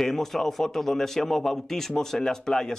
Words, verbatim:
He mostrado fotos donde hacíamos bautismos en las playas.